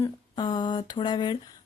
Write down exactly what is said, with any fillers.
थोडा वेळ